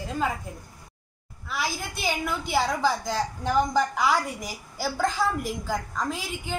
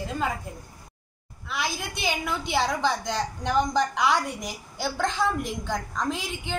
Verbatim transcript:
മറക്കരുത്. ആയിരത്തി എണ്ണൂറ്റി അറുപത് നവംബർ ആറിന് എബ്രഹാം ലിങ്കൺ അമേരിക്കയുടെ